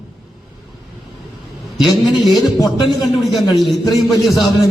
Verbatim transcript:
എങ്ങനെ ഏത് പൊട്ടന് കണ്ടുപിടിക്കാൻ കഴിയില്ല ഇത്രയും വലിയ സാധനം.